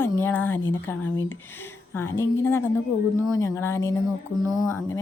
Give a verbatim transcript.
ഭംഗിയാണ് ആനേനെ കാണാൻ വേണ്ടി. ആന ഇങ്ങനെ നടന്നു പോകുന്നു, ഞങ്ങൾ ആനേനെ നോക്കുന്നു. അങ്ങനെ